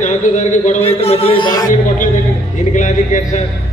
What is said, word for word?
నాకు దానికి గొడవ అయితే మధ్యలో బాగా కొట్టలేదు దీనికి లాజిక్ సార్